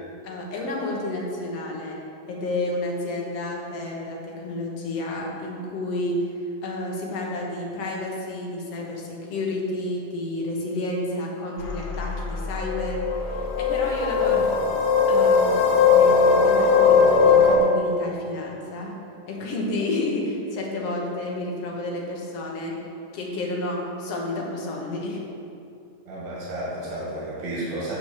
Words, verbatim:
Uhm, è una multinazionale ed è un'azienda per la tecnologia in cui, uhm, si parla di privacy, di cyber security, di resilienza contro gli attacchi di cyber e però io lavoro, uhm, nel dipartimento di contabilità e finanza e quindi certe volte mi ritrovo delle persone che chiedono soldi dopo soldi. Vabbè certo, certo, capisco. Se